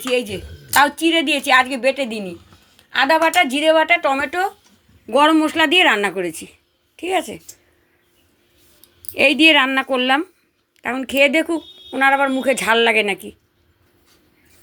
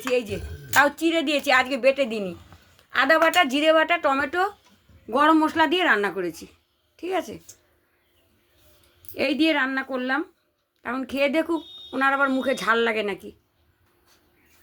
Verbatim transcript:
এই যে তাও চিড়ে দিয়েছি, আজকে বেটে দিইনি। আদা বাটা, জিরে বাটা, টমেটো, গরম মশলা দিয়ে রান্না করেছি, ঠিক আছে? এই দিয়ে রান্না করলাম। এখন খেয়ে দেখুক ওনার আবার মুখে ঝাল লাগে নাকি।